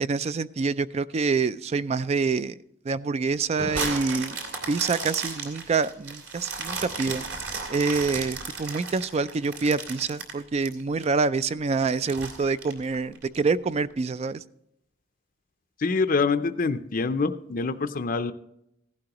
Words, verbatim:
En ese sentido, yo creo que soy más de, de hamburguesa y pizza casi nunca, casi nunca pido. Eh, tipo muy casual que yo pida pizza, porque muy rara vez se me da ese gusto de comer, de querer comer pizza, ¿sabes? Sí, realmente te entiendo. Yo en lo personal